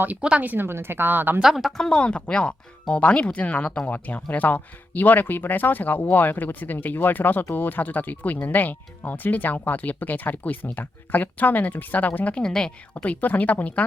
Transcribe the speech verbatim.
어, 입고 다니시는 분은 제가 남자분 딱 한 번 봤고요. 어, 많이 보지는 않았던 것 같아요. 그래서 이월에 구입을 해서 제가 오월 그리고 지금 이제 유월 들어서도 자주자주 입고 있는데 어, 질리지 않고 아주 예쁘게 잘 입고 있습니다. 가격 처음에는 좀 비싸다고 생각했는데 어, 또 입고 다니다 보니까